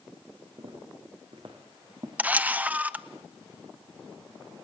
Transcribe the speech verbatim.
(no speech)